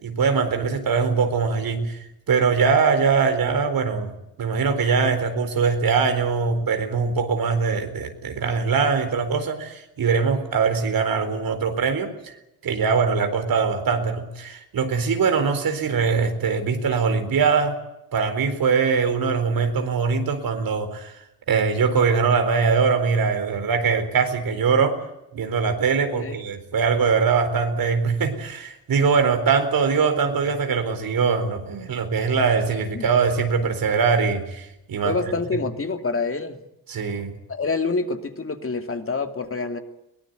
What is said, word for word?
y puede mantenerse tal vez un poco más allí. Pero ya, ya, ya, bueno, me imagino que ya en el transcurso de este año veremos un poco más de, de, de Grand Slam y toda la cosa, y veremos a ver si gana algún otro premio, que ya, bueno, le ha costado bastante, ¿no? Lo que sí, bueno, no sé si re- este, viste las Olimpiadas, para mí fue uno de los momentos más bonitos cuando eh, Djokovic ganó la medalla de oro. Mira, de verdad que casi que lloro viendo la tele Sí. porque fue algo de verdad bastante. Digo, bueno, tanto digo, tanto Dios hasta que lo consiguió, lo que, lo que es la, el significado de siempre perseverar y, y Fue bastante mantenerse. emotivo para él. Sí, Era el único título que le faltaba por ganar.